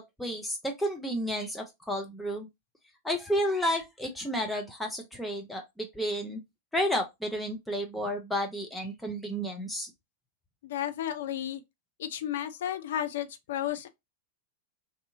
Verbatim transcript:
outweighs the convenience of cold brew. I feel like each method has a trade uh, between trade off between flavor, body, and convenience. Definitely, each method has its pros